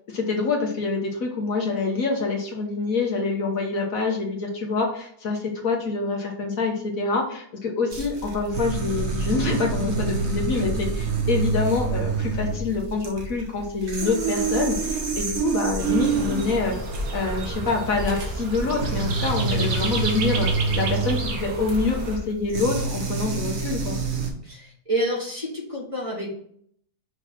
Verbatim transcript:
C'était drôle parce qu'il y avait des trucs où moi j'allais lire, j'allais surligner, j'allais lui envoyer la page et lui dire: «Tu vois, ça c'est toi, tu devrais faire comme ça» et cetera. Parce qu'aussi, encore une fois, je l'ai je n'y ai pas commencé depuis le début, mais c'est évidemment, heu, plus facile de prendre du recul quand c'est une autre personne et du coup, bah, limite on devenait, heu heu, je sais pas, pas la psy de l'autre, mais en tout cas, on allait vraiment devenir, heu, la personne qui pouvait au mieux conseiller l'autre en prenant du recul, quoi. Et alors si tu compares avec